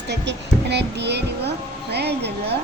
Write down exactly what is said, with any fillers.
এখানে দিয়ে দিব, হয়ে গেল।